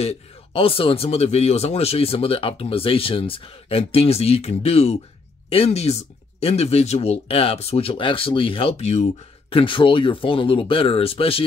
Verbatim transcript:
it. Also, in some other videos, I want to show you some other optimizations and things that you can do in these individual apps, which will actually help you control your phone a little better, especially